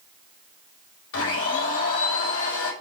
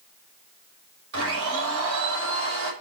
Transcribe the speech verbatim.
(no speech)